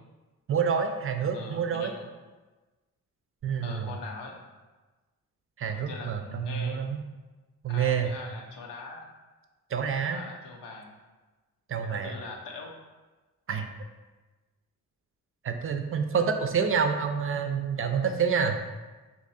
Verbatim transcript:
múa rối, hài hước, múa rối. ờ Ừm, Con nào ấy. hài Đầu hước tiên là hợp trong múa nghe. rối. Con À, thứ nghe. hai là chó đá. Chó Thứ ba đá. là trâu vàng. Trâu Thứ tư vàng. là tễu. À, à, tôi phân tích một xíu nha ông ông ờ, chọn phân tích xíu nha.